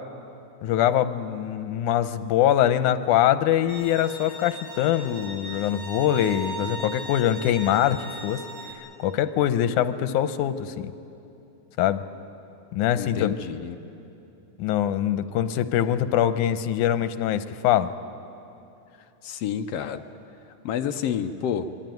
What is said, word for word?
jogava umas bolas ali na quadra e era só ficar chutando, jogando vôlei, fazendo qualquer coisa, jogando queimada, que fosse, qualquer coisa, e deixava o pessoal solto, assim, sabe? Não é assim também. Entendi. Não, quando você pergunta pra alguém assim, geralmente não é isso que fala. Sim, cara. Mas assim, pô.